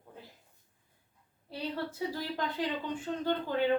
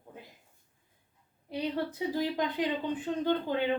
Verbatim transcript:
করে। এই হচ্ছে দুই পাশে এরকম সুন্দর করে